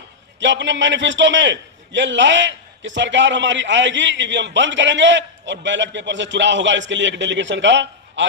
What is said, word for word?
कि अपने मैनिफेस्टो में ये लाए कि सरकार हमारी आएगी, ईवीएम बंद करेंगे और बैलेट पेपर से चुनाव होगा। इसके लिए एक डेलीगेशन का